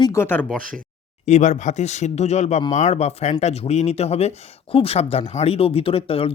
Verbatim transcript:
অভিজ্ঞতার বশে। এবার ভাতের সেদ্ধ জল বা মাড় বা ফ্যানটা ঝরিয়ে নিতে হবে। খুব সাবধান, হাঁড়িরও ভিতরে